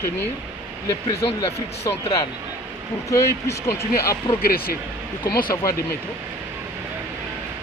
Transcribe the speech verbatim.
Les présidents de l'Afrique centrale, pour qu'ils puissent continuer à progresser, ils commencent à avoir des métros.